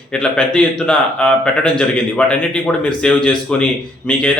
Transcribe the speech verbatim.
ఇట్లా పెద్ద ఎత్తున పెట్టడం జరిగింది. వాటన్నిటిని కూడా మీరు సేవ్ చేసుకొని మీకు